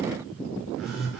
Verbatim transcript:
(no speech)